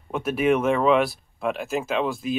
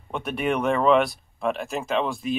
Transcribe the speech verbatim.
what the deal there was, but I think that was the